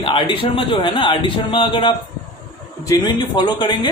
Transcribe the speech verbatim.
R D Sharma जो है ना, आर डी शर्मा अगर आप जेन्युइनली फॉलो करेंगे